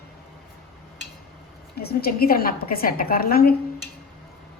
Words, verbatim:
ਇਸ ਨੂੰ ਚੰਗੀ ਤਰ੍ਹਾਂ ਨੱਪ ਕੇ ਸੈੱਟ ਕਰ ਲਾਂਗੇ।